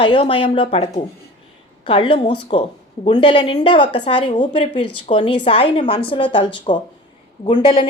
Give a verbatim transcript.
అయోమయంలో పడకు, కళ్ళు మూసుకో, గుండెల నిండా ఒక్కసారి ఊపిరి పీల్చుకొని సాయిని మనసులో తలుచుకో. గుండెల